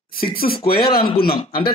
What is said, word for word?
six square అనుకున్నాం, అంటే